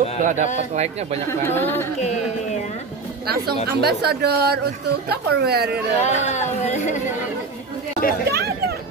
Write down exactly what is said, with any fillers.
Udah dapat like-nya banyak banget. Oke okay, ya. Langsung ambasador untuk Tupperware gitu.